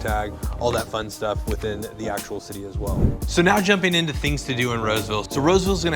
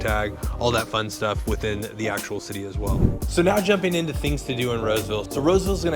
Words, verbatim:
tag, all that fun stuff within the actual city as well. So now jumping into things to do in Roseville. So Roseville's gonna